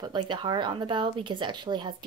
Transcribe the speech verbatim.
but like the heart on the bell, because it actually has